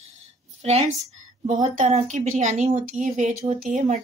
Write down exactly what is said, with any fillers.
friends बहुत तरह की बिरयानी होती है, वेज होती है, मटन